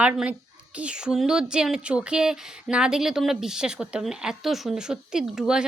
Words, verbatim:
আর মানে কি সুন্দর যে মানে চোখে না দেখলে তোমরা বিশ্বাস করতে পারবে না, এত সুন্দর সত্যি ডুয়ার্স